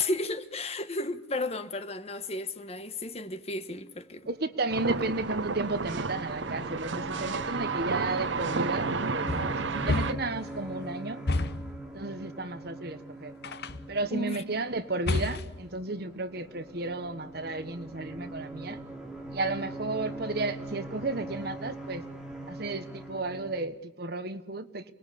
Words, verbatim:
Perdón, perdón, no, sí es una decisión difícil porque... Es que también depende cuánto tiempo te metan a la cárcel, o sea, si te meten de que ya de por vida, si te meten nada más como un año, entonces sí está más fácil escoger. Pero si me metieran de por vida, entonces yo creo que prefiero matar a alguien y salirme con la mía. Y a lo mejor podría, si escoges a quién matas, pues hacer tipo algo de tipo Robin Hood, de que